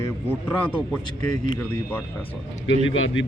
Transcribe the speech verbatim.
ਵੋਟਰਾਂ ਤੋਂ ਪੁੱਛ ਕੇ ਹੀ ਗੁਰਦੀਪ ਬਾਠ ਫੈਸਲਾ। ਗੁਰਦੀਪ ਬਾਠ ਦੀ